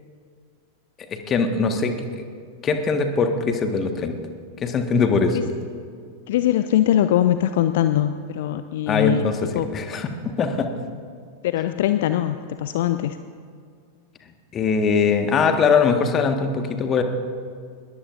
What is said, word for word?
Es que no, no sé qué, qué entiendes por crisis de los treinta. ¿Qué se entiende por eso? Crisis, crisis de los treinta es lo que vos me estás contando, pero, Ay, y entonces sí. tipo, pero a los treinta no, te pasó antes. Eh, ah, claro, a lo mejor se adelantó un poquito por